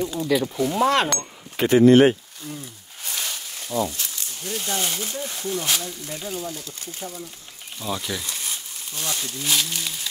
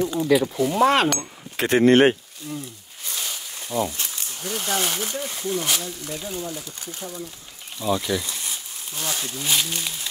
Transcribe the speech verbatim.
Udah puma no. Kita nilai. Hmm. Oh. Jadi dah udah puno, dah dah nuan dah kucing apa no. Okay. Nuan kita nilai.